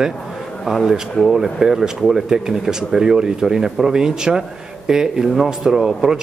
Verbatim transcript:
alle scuole per le scuole tecniche superiori di Torino e provincia, e il nostro progetto